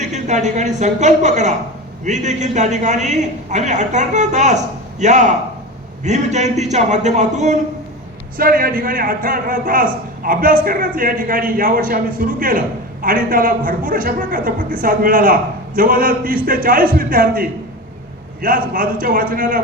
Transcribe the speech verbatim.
देखील त्या ठिकाणी संकल्प करा. मी देखील त्या ठिकाणी आम्ही अठरा तास या भीम जयंतीच्या माध्यमातून सर या ठिकाणी अठरा अठरा तास अभ्यास करण्याचं या ठिकाणी यावर्षी आम्ही सुरू केलं आणि त्याला भरपूर अशा प्रकारचा प्रतिसाद मिळाला. जवळजवळ तीस ते चाळीस विद्यार्थी याच बाजूच्या वाचनालय